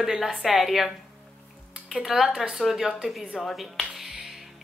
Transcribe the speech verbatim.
della serie, che tra l'altro è solo di otto episodi.